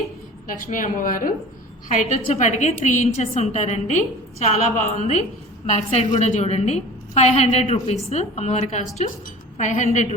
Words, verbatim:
లక్ష్మీ అమ్మవారు హైట్ వచ్చేప్పటికి three inches ఉంటారండి. చాలా బాగుంది. బ్యాక్ సైడ్ కూడా చూడండి. ఫైవ్ హండ్రెడ్ రూపీస్ అమ్మవారి కాస్ట్. Five hundred